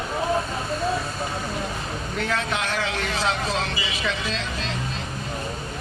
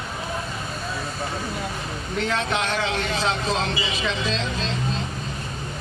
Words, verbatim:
मियां ताहिर अली साहब को हम पेश करते हैं।